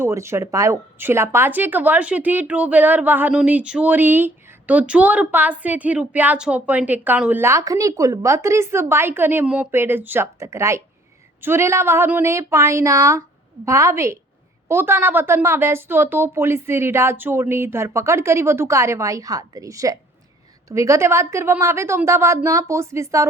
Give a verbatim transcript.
ચોર ઝડપાયો। છેલ્લા પાંચેક વર્ષથી ટુ વ્હીલર વાહનોની ચોરી તો ચોર પાસેથી રૂપિયા છ પોઈન્ટ એકાણું લાખની કુલ બત્રીસ બાઇક અને મોપેડ જપ્ત કરાઈ। ચોરેલા વાહનોને પાણીના ભાવે પોતાના વતનમાં વેચતો હતો। પોલીસે રીડા ચોરની ધરપકડ કરી વધુ કાર્યવાહી હાથ ધરી છે। તો વિગતે વાત કરવામાં આવે તો અમદાવાદના પોસ્ટ વિસ્તારો